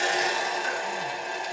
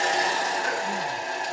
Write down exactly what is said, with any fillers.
(no speech)